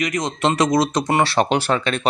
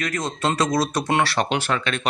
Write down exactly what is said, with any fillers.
ভিডিওটি অত্যন্ত গুরুত্বপূর্ণ। সকল সরকারি